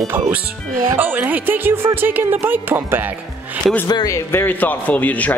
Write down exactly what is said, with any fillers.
post. Yeah. Oh, and hey, thank you for taking the bike pump back. It was very, very thoughtful of you to try